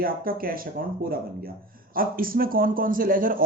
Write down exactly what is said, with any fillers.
आपका cash account पूरा बन गया। अब इसमें कौन कौन से लेजर